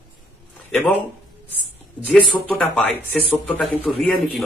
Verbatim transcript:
এবং যে সত্যটা পায় সে সত্যটা কিন্তু রিয়েলিটি